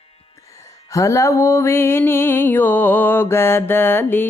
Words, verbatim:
ಹಲವು ವಿನಿಯೋಗದಲ್ಲಿ